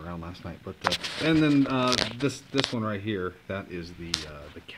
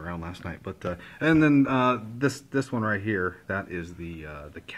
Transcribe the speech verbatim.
around last night. But uh, and then uh, this this one right here, that is the uh, the